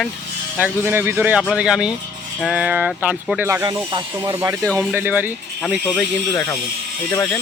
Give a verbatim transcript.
এক দুদিনের ভিতরে আপনাদেরকে আমি ট্রান্সপোর্টে লাগানো কাস্টমার বাড়িতে হোম ডেলিভারি আমি সবই কিন্তু দেখাবো। বুঝতে পারছেন।